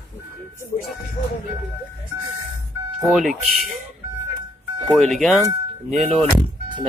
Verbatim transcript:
Polik. Po'yilgan Nelol